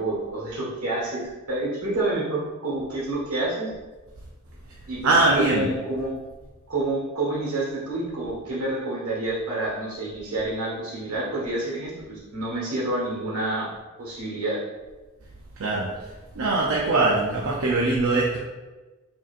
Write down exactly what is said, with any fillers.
¿O de lo que haces? Explícame mejor cómo qué es lo que haces. Y ah, bien. Cómo, cómo, cómo iniciaste tú y cómo, qué me recomendarías para, no sé, iniciar en algo similar. Podría ser en esto, pues no me cierro a ninguna posibilidad. Claro. No, tal cual. Capaz que lo lindo de esto